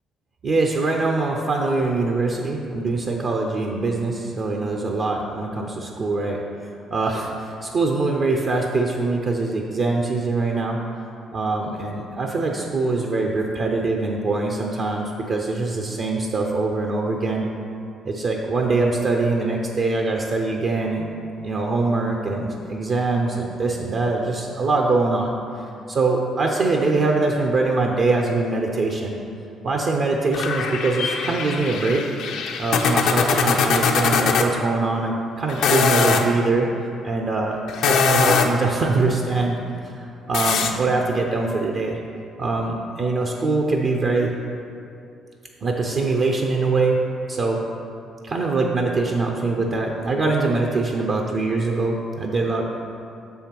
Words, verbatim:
Yeah, so right now I'm on final year in university. I'm doing psychology and business, so you know there's a lot when it comes to school, right? Uh, school is moving very fast paced for me because it's exam season right now, um, and I feel like school is very repetitive and boring sometimes because it's just the same stuff over and over again. It's like one day I'm studying, the next day I gotta study again, you know, homework and exams and this and that. Just a lot going on. So I'd say a daily habit that's been bred in my day has been meditation. Why I say meditation is because it kind of gives me a break uh, from myself to kind of understand like, what's going on. It kind of gives me a little breather and uh, helps me to understand um, what I have to get done for the day. Um, and you know, school can be very like a simulation in a way. So kind of like meditation helps me with that. I got into meditation about three years ago. I did a lot